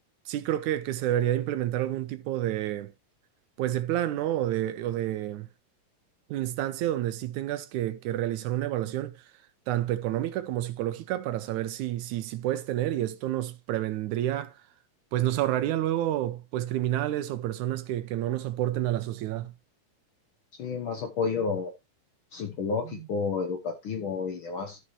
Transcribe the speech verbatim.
sí creo que, que se debería implementar algún tipo de, pues de plan, ¿no? O de, o de instancia donde sí tengas que, que realizar una evaluación tanto económica como psicológica para saber si, si, si puedes tener y esto nos prevendría, pues nos ahorraría luego, pues criminales o personas que, que no nos aporten a la sociedad. Sí, más apoyo psicológico, educativo y demás.